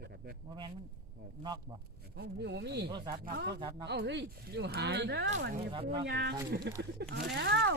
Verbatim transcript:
โมเมนต์นอกบ่โอ้ยมีโทรศัพท์นอกโทรศัพท์นอกเอ้าเฮ้ยอยู่หายแล้ววันนี้ปูยางเอาแล้ว